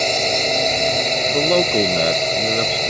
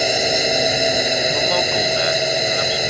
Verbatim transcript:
The local myth, and then there's